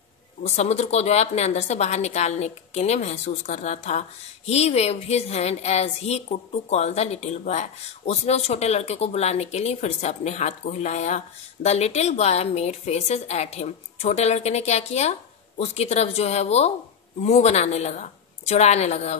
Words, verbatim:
समुद्र को जो है अपने अंदर से बाहर निकालने के लिए महसूस कर रहा था। He waved his hand as he could to call the little boy. उसने उस छोटे लड़के को बुलाने के लिए फिर से अपने हाथ को हिलाया। The little boy made faces at him. छोटे लड़के ने क्या किया, उसकी तरफ जो है वो मुंह बनाने लगा, चिढ़ाने लगा।